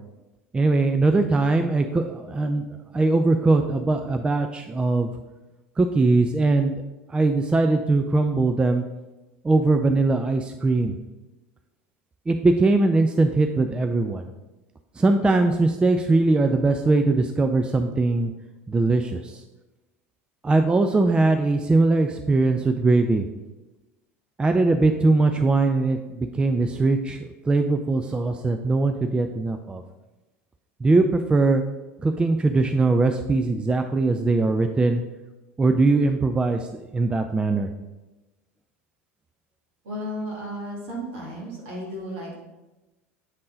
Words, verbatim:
Anyway, another time I cook and I overcooked a, ba- a batch of cookies and I decided to crumble them over vanilla ice cream. It became an instant hit with everyone. Sometimes mistakes really are the best way to discover something delicious. I've also had a similar experience with gravy. Added a bit too much wine and it became this rich, flavorful sauce that no one could get enough of. Do you prefer cooking traditional recipes exactly as they are written, or do you improvise in that manner? Well, uh, sometimes I do like